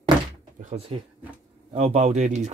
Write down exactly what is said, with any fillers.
because he, how bad it is.